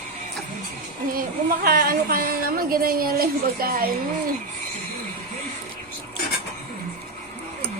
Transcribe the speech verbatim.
Eh, kung maka-ano ka na naman, ganyan lang yung pagkain mo eh.